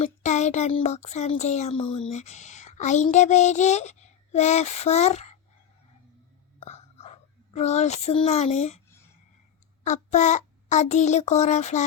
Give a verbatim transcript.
മിഠായിട്ട് അൺബോക്സാണ് ചെയ്യാൻ പോകുന്നത്. അതിൻ്റെ പേര് വേഫർ റോൾസ് എന്നാണ്. അപ്പം അതിൽ കുറേ ഫ്ലേവർ